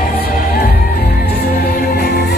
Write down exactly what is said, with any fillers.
(no speech)